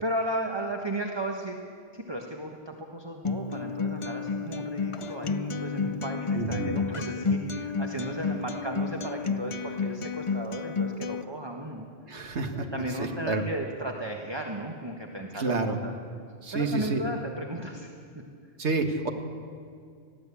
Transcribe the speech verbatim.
Pero a la, a la fin y al cabo es decir, sí, pero es que vos tampoco sos bobo para entonces andar así como un ridículo ahí, pues en un país extranjero, pues así, haciéndose, marcándose para que entonces cualquier secuestrador, entonces que lo coja uno. También sí, uno tiene claro. que estrategiar, ¿no? Como que pensar. Claro. Sí, sí, sí. Te preguntas. Sí.